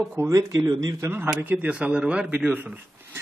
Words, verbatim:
kuvvet geliyor. Newton'un hareket yasaları var biliyorsunuz.